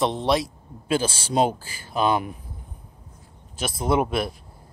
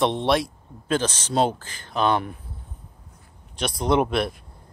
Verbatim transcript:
a light bit of smoke, um, just a little bit.